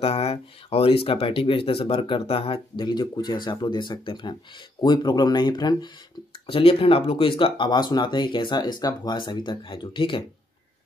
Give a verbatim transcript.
सकता है और इसका बैटरी भी अच्छी तरह से वर्क करता है। देख लीजिए कुछ ऐसे आप लोग देख सकते हैं फ्रेंड, कोई प्रॉब्लम नहीं फ्रेंड। चलिए फ्रेंड आप लोग को इसका आवाज़ सुनाते हैं कि कैसा इसका वॉइस अभी तक है जो, ठीक है।